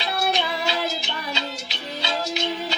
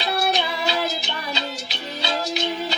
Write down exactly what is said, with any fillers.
তারার পানে